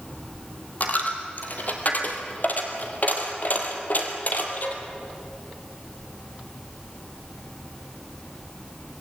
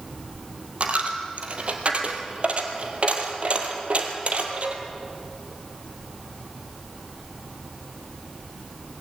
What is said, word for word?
(no speech)